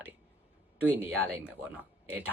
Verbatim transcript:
တွေ့နေရလိမ့်မယ်ပေါ့နော်အဲ